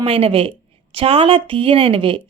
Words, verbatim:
మైనవే, చాలా తీయనైనవే.